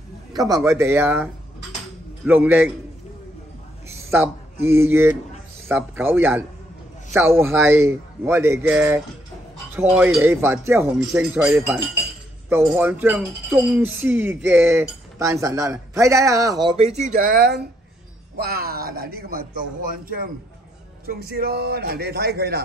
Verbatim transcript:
今日我哋啊，農曆十二月十九日就係我哋嘅蔡李佛，即係洪聖蔡李佛，杜漢章宗師嘅誕辰啦！睇睇下何秘書長，哇！嗱呢個咪杜漢章宗師咯，嗱你睇佢啦。